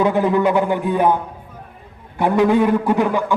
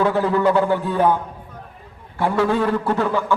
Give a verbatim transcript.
ിലുള്ളവർ നൽകിയ കണ്ണുനീരിൽ കുതിർന്ന